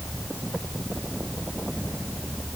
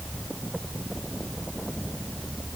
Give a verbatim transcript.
(no speech)